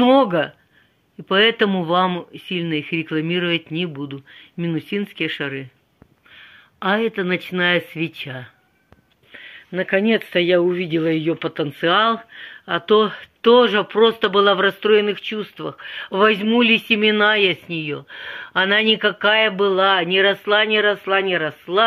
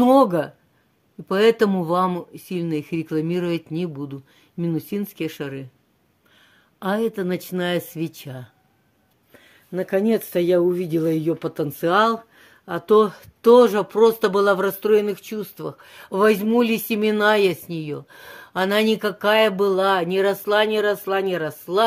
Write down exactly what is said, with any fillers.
много, и поэтому вам сильно их рекламировать не буду. Минусинские шары. А это ночная свеча. Наконец-то я увидела ее потенциал, а то тоже просто была в расстроенных чувствах. Возьму ли семена я с нее? Она никакая была, не росла, не росла, не росла.